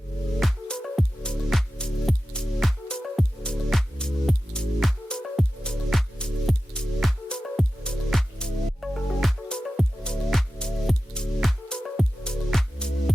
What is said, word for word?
(no speech)